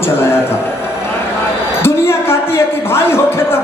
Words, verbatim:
चलाया था। दुनिया कहती है कि भाई होके तब